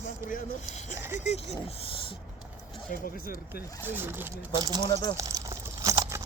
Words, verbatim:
Mga Koreano. Ay, pagkasurte. Bag ko muna to.